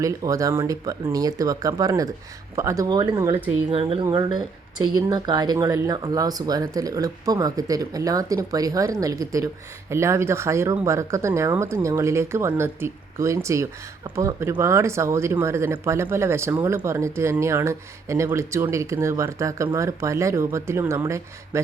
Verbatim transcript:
ഉള്ളിൽ ഓതാൻ വേണ്ടി നിയത്ത് വെക്കാൻ പറഞ്ഞത്. അപ്പോൾ അതുപോലെ നിങ്ങൾ ചെയ്യുകയാണെങ്കിൽ നിങ്ങളുടെ ചെയ്യുന്ന കാര്യങ്ങളെല്ലാം അള്ളാഹു സുബ്ഹാനഹു വ തആല എളുപ്പമാക്കി തരും, എല്ലാത്തിനും പരിഹാരം നൽകി തരും, എല്ലാവിധ ഹൈറും ബറക്കത്തും നിഅമത്തും ഞങ്ങളിലേക്ക് വന്നെത്തിക്കുകയും ചെയ്യും. അപ്പോൾ ഒരുപാട് സഹോദരിമാർ തന്നെ പല പല വിഷമങ്ങൾ പറഞ്ഞിട്ട് തന്നെയാണ് എന്നെ വിളിച്ചുകൊണ്ടിരിക്കുന്നത്. ഭർത്താക്കന്മാർ പല രൂപത്തിലും നമ്മുടെ